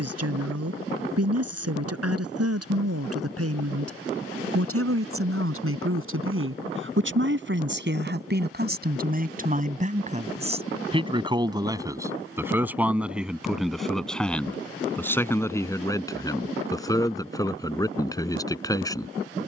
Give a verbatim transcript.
General, it will be necessary to add a third more to the payment, whatever its amount may prove to be, which my friends here have been accustomed to make to my bankers. Pete recalled the letters, the first one that he had put into Philip's hand, the second that he had read to him, the third that Philip had written to his dictation.